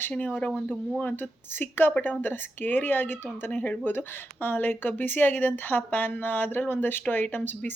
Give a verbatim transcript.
ಸುಹಾಸಿನಿ ಅವರ ಒಂದು ಮೂವ್ ಅಂತೂ ಸಿಕ್ಕಾಪಟ್ಟೆ ಒಂಥರ ಸ್ಕೇರಿ ಆಗಿತ್ತು ಅಂತಲೇ ಹೇಳ್ಬೋದು. ಲೈಕ್ ಬಿಸಿಯಾಗಿದ್ದಂತಹ ಪ್ಯಾನ್ ಅದರಲ್ಲಿ ಒಂದಷ್ಟು ಐಟಮ್ಸ್ ಬಿಸಿ